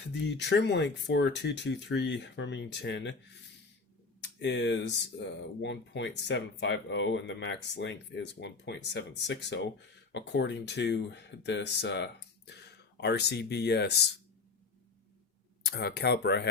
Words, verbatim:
the trim length for two two three Remington is uh, one point seven five zero, and the max length is one point seven six zero, according to this uh, R C B S uh, caliper I have.